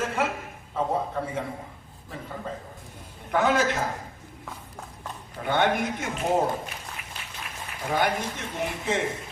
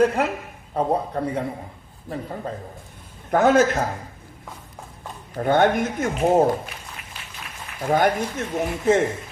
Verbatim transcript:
Kan awak kami ganoa menkan bayo tahle khan rajniti bor rajniti gomke